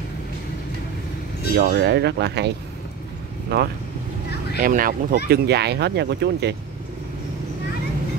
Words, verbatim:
Giò rễ rất là hay. Nó em nào cũng thuộc chân dài hết nha cô chú anh chị.